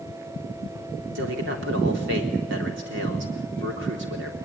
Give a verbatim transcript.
Still, he could not put a whole faith in veterans' tales for recruits with their